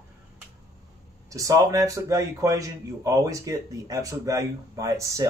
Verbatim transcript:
To solve an absolute value equation, you always get the absolute value by itself.